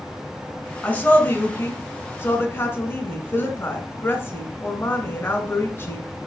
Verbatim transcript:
I saw the Upi, saw the Catalini, Philippi, Greci, Ormani, and Alberici,